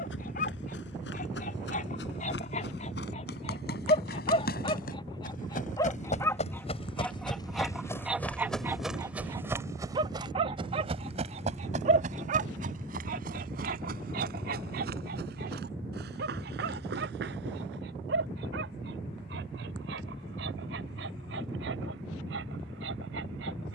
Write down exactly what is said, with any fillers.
(no speech)